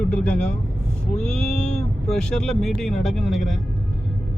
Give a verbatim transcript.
விட்டுருக்காங்க. ஃபுல் ப்ரெஷரில் மீட்டிங் நடக்குன்னு நினைக்கிறேன்.